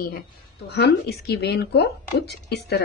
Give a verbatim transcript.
है। तो हम इसकी वेन को कुछ इस तरह